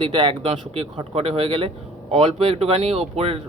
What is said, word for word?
এটা একদম শুকিয়ে খটখটে হয়ে গেলে অল্প একটুখানি ওপরের